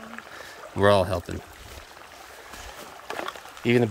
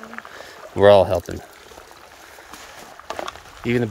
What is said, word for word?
We're all helping. Even the